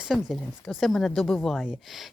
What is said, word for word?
Артем Зеленський, оце мене добиває.